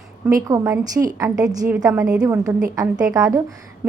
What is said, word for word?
మీకు మంచి అంటే జీవితం అనేది ఉంటుంది. అంతేకాదు